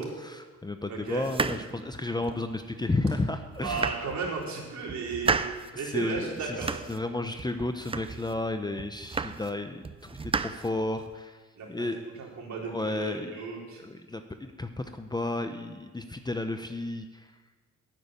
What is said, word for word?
Il n'y a pas de okay. débat. Je pense... Est-ce que j'ai vraiment besoin de m'expliquer? Bah, quand même un petit peu, mais. C'est vraiment juste le GOAT, ce mec-là. Il est, il, a, il, il est trop fort. Il a pas et... aucun combat de ouais, il, a, il perd pas de combat. Il, il est fidèle à Luffy.